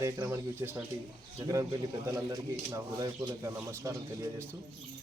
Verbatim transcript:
కార్యక్రమానికి వచ్చేసినటువంటి జగరాంపల్లి పెద్దలందరికీ నా హృదయపూర్వక నమస్కారం తెలియజేస్తూ